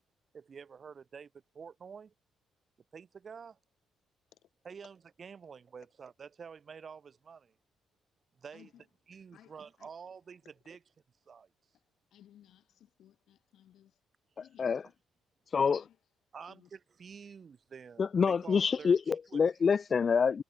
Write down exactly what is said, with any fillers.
If you ever heard of David Portnoy, the pizza guy, he owns a gambling website. That's how he made all of his money. They, the Jews, run all these addiction sites. I do not support that kind of behavior. Uh, so I'm confused then. no, you because should. they're li- Jewish. Listen, uh,